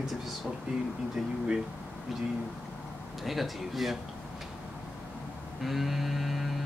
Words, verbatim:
Negatives of being interviewed with you. Negatives? Yeah. Mm.